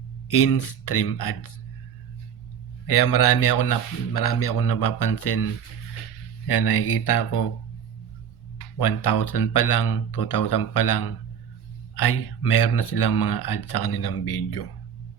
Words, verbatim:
in-stream ads. Kaya marami ako na marami akong napapansin. Yan, nakikita ko one thousand pa lang, two thousand pa lang ay mayroon na silang mga ads sa kanilang video.